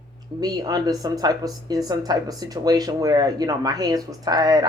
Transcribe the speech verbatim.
me under some type of in some type of situation where, you know, my hands was tied.